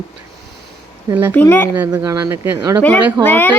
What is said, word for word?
നല്ല ഭംഗിയായിരുന്നു കാണാനൊക്കെ. അവിടെ കുറെ ഹോട്ടൽ